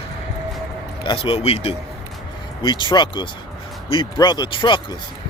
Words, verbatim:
That's what we do. We truckers. We brother truckers.